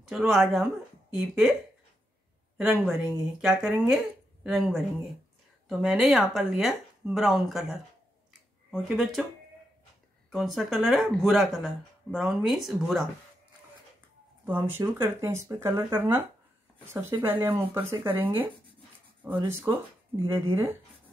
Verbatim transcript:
चलो आज हम ई पे रंग भरेंगे। क्या करेंगे? रंग भरेंगे। तो मैंने यहाँ पर लिया ब्राउन कलर। ओके बच्चों, कौन सा कलर है? भूरा कलर। ब्राउन मीन्स भूरा। तो हम शुरू करते हैं इस पे कलर करना। सबसे पहले हम ऊपर से करेंगे और इसको धीरे धीरे